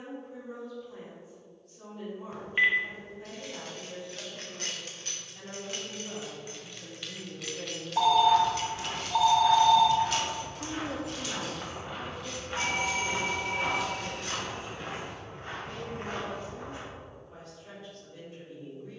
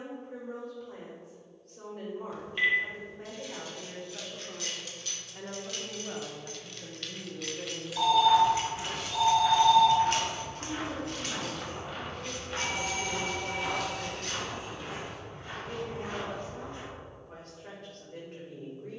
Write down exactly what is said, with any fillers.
Autumn primrose plants, sown in March, have been planted out in their special places and are looking well as we continue a rainy season. Speaking of plants, this technology may require alternative processes. It involves some work by stretches of intervening green